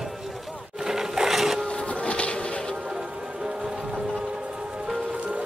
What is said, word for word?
(no speech)